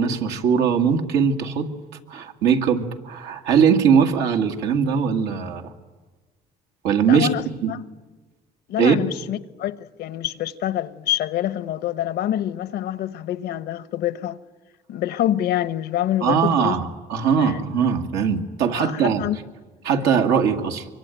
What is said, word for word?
ناس مشهورة ممكن تحط ميك اب. هل انتي موافقة على الكلام ده ولا ولا لا، مش؟ وانا اصلا لا لا انا ايه؟ مش ميك اب ارتست، يعني مش بشتغل، مش شغاله في الموضوع ده. انا بعمل مثلا واحده صاحبتي عندها خطوبتها بالحب، يعني مش بعمل وباخد فلوس. اه اها اها فهمت. طب حتى حتى عن- حتى رأيك اصلا.